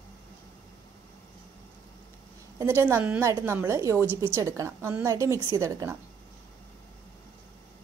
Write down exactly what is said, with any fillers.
എന്നിട്ട് നന്നായിട്ട് നമ്മൾ യോജിപ്പിച്ചെടുക്കണം, നന്നായിട്ട് മിക്സ് ചെയ്തെടുക്കണം.